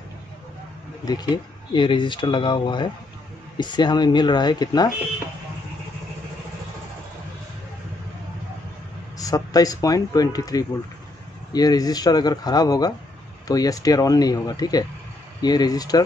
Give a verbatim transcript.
देखिए ये रजिस्टर लगा हुआ है, इससे हमें मिल रहा है कितना, सत्ताईस पॉइंट दो तीन वोल्ट। ये रजिस्टर अगर ख़राब होगा तो ये स्टेयर ऑन नहीं होगा, ठीक है। ये रजिस्टर